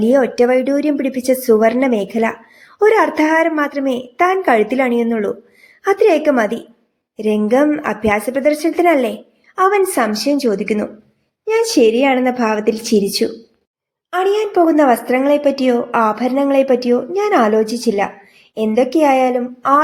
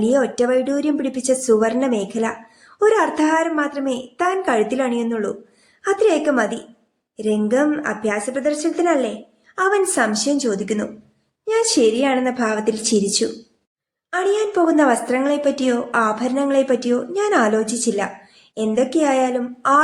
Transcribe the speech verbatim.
വലിയ ഒറ്റവൈഡൂര്യം പിടിപ്പിച്ച സുവർണ മേഖല, ഒരു അർദ്ധഹാരം മാത്രമേ താൻ കഴുത്തിലണിയുന്നുള്ളൂ. അത്രയൊക്കെ മതി. രംഗം അഭ്യാസ പ്രദർശനത്തിനല്ലേ? അവൻ സംശയം ചോദിക്കുന്നു. ഞാൻ ശരിയാണെന്ന ഭാവത്തിൽ ചിരിച്ചു. അണിയാൻ പോകുന്ന വസ്ത്രങ്ങളെപ്പറ്റിയോ ആഭരണങ്ങളെപ്പറ്റിയോ ഞാൻ ആലോചിച്ചില്ല. എന്തൊക്കെയായാലും ആ